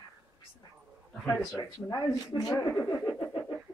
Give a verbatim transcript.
I tried to stretch my nose.